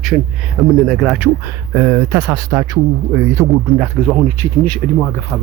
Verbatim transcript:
ችን የምንነግራችሁ ተሳስታችሁ የተጎዱ እንዳትገዙ አሁን እቺ ትንሽ እድሜዋ ገፋ